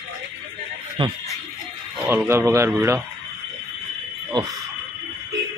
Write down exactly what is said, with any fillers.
अलग प्रकार भिड़ ओफ